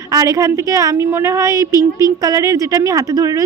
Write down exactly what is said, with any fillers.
আর এখান থেকে আমি মনে হয় এই পিঙ্ক পিঙ্ক কালারের যেটা আমি হাতে ধরে রয়েছি